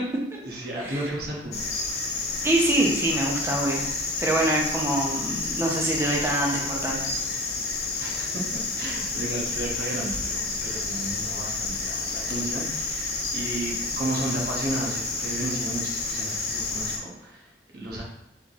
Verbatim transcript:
Sí, ¿a ti no te gusta el fútbol? Sí, sí, sí, me gusta, obvio. Pero bueno, es como, no sé si te doy tanta importancia. Venga, estoy exagerando, pero no bastante la atención. Y como son de apasionados, que ven mucho, yo conozco los